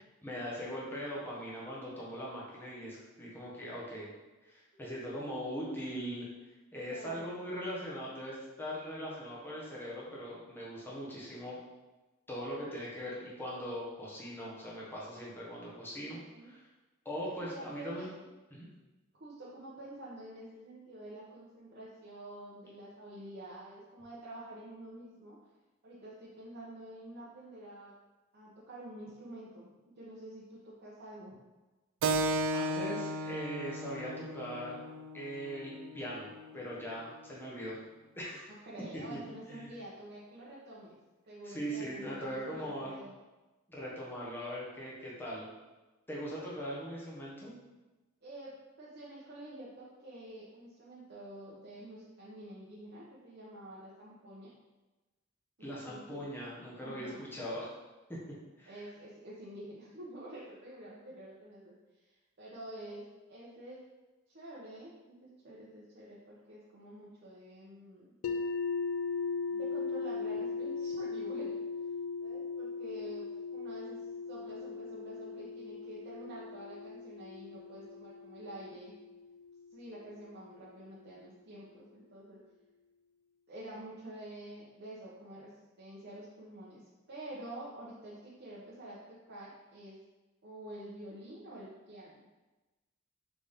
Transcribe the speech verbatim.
Me da ese golpe de dopamina cuando tomo la máquina y es y como que, ok, me siento como útil. Es algo muy relacionado, debe estar relacionado con el cerebro, pero me gusta muchísimo todo lo que tiene que ver. Y cuando cocino, o sea, me pasa siempre cuando cocino. O pues a mí también. Fíjate, Ujú. justo como pensando en ese sentido de la concentración, de las habilidades, como de trabajar en uno mismo, ahorita estoy pensando en aprender a, a tocar un instrumento. Yo no sé si tú tocas algo. Antes eh, sabía tocar el piano, pero ya se me olvidó. No creo, eso no se olvida. Toca que lo retomes. Seguro Sí, que sí, me toca alcanzas a como aprender. retomarlo a ver qué, qué tal. ¿Te gusta tocar algún instrumento? Eh, pues yo en el colegio toqué un instrumento de música andina indígena que se llamaba la zampoña. La Entonces, zampoña, nunca lo había ajá, escuchado. es, es, es indígena, por eso seguramente no lo conoces. Pero es, ese es chévere, ese es chévere, ese es chévere porque es como mucho de, mm, de controlar la respiración igual, ¿sabes? Porque uf, uno a veces sopla, sopla, sopla, sopla y tiene que terminar toda la canción ahí, no puedes tomar como el aire y si la canción va muy rápido no te dan los tiempos, entonces era mucho de, de eso, como de resistencia a los pulmones. Pero ahorita el que quiero empezar a tocar es o el violín o el piano.